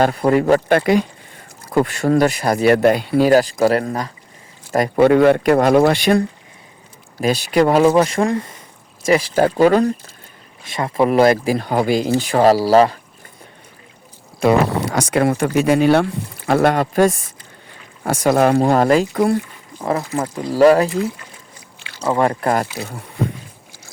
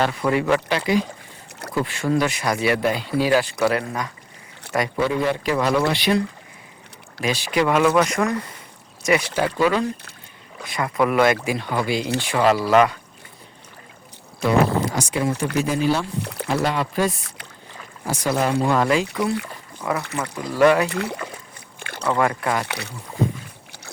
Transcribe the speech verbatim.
তার পরিবারটাকে খুব সুন্দর সাজিয়ে দেয়, নিরাশ করেন না। তাই পরিবারকে ভালোবাসুন, দেশকে ভালোবাসুন, চেষ্টা করুন, সাফল্য একদিন হবে ইনশাআল্লাহ। তো আজকের মতো বিদায় নিলাম। আল্লাহ হাফেজ। আসসালামু আলাইকুম ওয়া রাহমাতুল্লাহি ওয়া বারাকাতুহু।